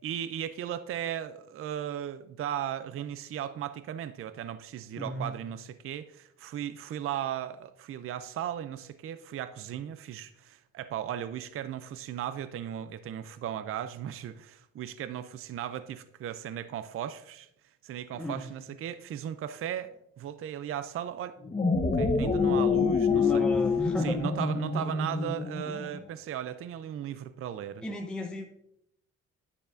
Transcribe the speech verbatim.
E, e aquilo até uh, dá, reinicia automaticamente, eu até não preciso de ir ao quadro e não sei o quê. Fui, fui, lá, fui ali à sala e não sei o quê, fui à cozinha, fiz... Epá, olha, o whisker não funcionava, eu tenho, eu tenho um fogão a gás, mas o whisker não funcionava, tive que acender com fósforos, acender com fósforos, não sei o quê, fiz um café, voltei ali à sala, olha, okay, ainda não há luz, não sei, sim, não estava não estava nada, uh, pensei, olha, tenho ali um livro para ler. E nem tinhas ido.